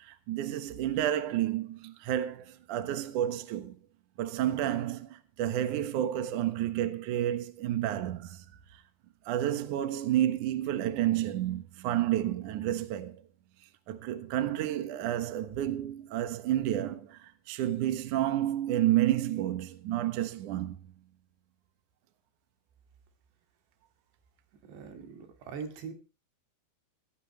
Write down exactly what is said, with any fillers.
This is indirectly helps other sports too, but sometimes the heavy focus on cricket creates imbalance. Other sports need equal attention, funding, and respect. A c- country as a big as India should be strong in many sports, not just one. And I think